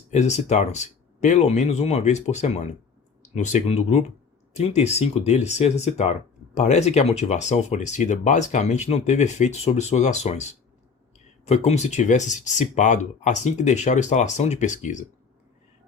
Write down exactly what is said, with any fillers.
exercitaram-se pelo menos uma vez por semana. No segundo grupo, trinta e cinco deles se exercitaram. Parece que a motivação fornecida basicamente não teve efeito sobre suas ações. Foi como se tivesse se dissipado assim que deixaram a instalação de pesquisa.